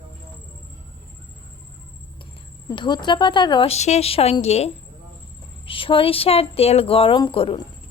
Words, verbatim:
ধুত্রা পাতার রসের সঙ্গে সরিষার তেল গরম করুন।